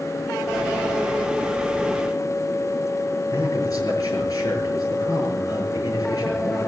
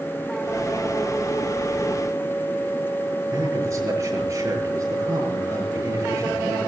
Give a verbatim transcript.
Back of the sweatshirt shirt was the collar of the imitation